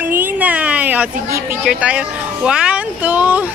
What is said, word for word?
Ninay. O, sige, picture tayo. One, two,